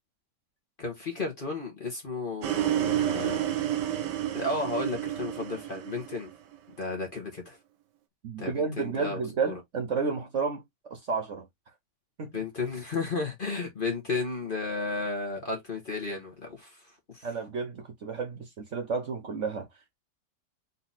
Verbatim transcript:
كان في كرتون اسمه، اه هقول لك كرتون المفضل فعلا بنتن. ده ده كده كده. ده بجد بنتن ده بجد بجد، أسطورة. انت راجل محترم. قص عشرة. بنتن. بنتن التيميت الين ولا اوف انا اوف. بجد كنت بحب السلسله بتاعتهم كلها.